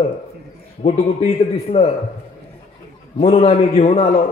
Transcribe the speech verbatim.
गुटगुटी इथं दिसलं म्हणून आम्ही घेऊन आलो.